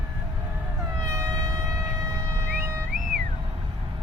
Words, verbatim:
(no speech)